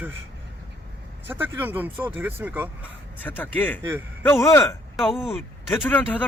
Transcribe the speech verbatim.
세탁기 좀 좀 써도 되겠습니까? 세탁기? 예. 야 왜? 야 그 대철이한테 해달라.